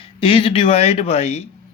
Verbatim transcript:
is divided by